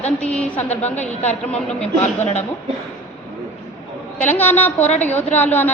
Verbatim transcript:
వర్ధంతి సందర్భంగా ఈ కార్యక్రమంలో మేము పాల్గొనడము తెలంగాణ పోరాట యోధురాలు అన్న